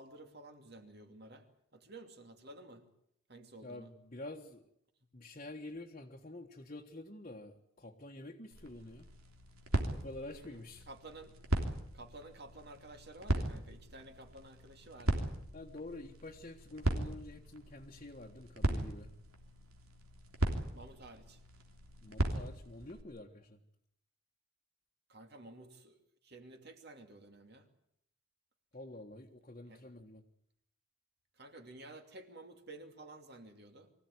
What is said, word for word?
saldırı falan düzenleniyor bunlara. Hatırlıyor musun? Hatırladın mı? Hangisi olduğunu? Ya biraz bir şeyler geliyor şu an kafama. Çocuğu hatırladım da kaplan yemek mi istiyordu onu ya? O kadar aç mıymış? Kaplanın Kaplanın kaplan arkadaşları var ya kanka. İki tane kaplan arkadaşı vardı. Ha doğru. İlk başta hepsi gruptan önce hepsinin kendi şeyi var değil mi? Kabile gibi. Mamut hariç. Mamut hariç mi? Onun yok muydu arkadaşlar? Kanka Mamut kendini tek zannediyor o dönem ya. Allah Allah. O kadar hatırlamıyorum ben. Kanka dünyada tek Mamut benim falan zannediyordu.